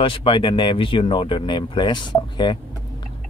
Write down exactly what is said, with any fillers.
Search by the name, which you know the name place. Okay.